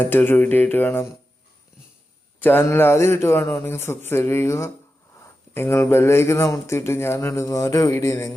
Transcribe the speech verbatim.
മറ്റൊരു വീഡിയോ ആയിട്ട് കാണാം. ചാനൽ ആദ്യമായിട്ട് കാണുവാണെങ്കിൽ സബ്സ്ക്രൈബ് ചെയ്യുക. നിങ്ങൾ ബെല്ലൈക്കൺ അമർത്തിയിട്ട് ഞാനിടുന്ന ഓരോ വീഡിയോ